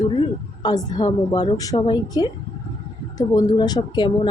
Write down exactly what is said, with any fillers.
ঈদুল আজহা মোবারক সবাইকে। তো বন্ধুরা সব কেমন